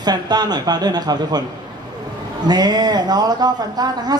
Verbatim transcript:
แฟนต้าหน่อยป้าด้วยนะครับทุกคนเน่เนาะแล้วก็แฟนต้าทั้งห้า